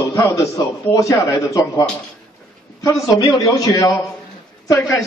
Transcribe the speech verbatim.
手套的手剥下来的状况，他的手没有流血哦。再看